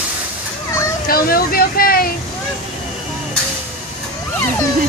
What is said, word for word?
Tell him it will be okay.